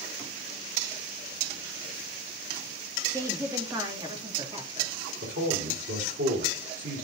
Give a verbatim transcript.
They've been fine ever since the factory. I told you, it's going forward.